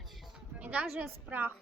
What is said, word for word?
І навіть з прахом.